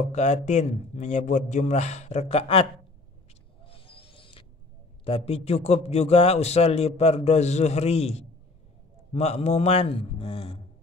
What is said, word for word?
rakaatin, menyebut jumlah rakaat. Tapi cukup juga usalli fardhu zuhri makmuman. Nah,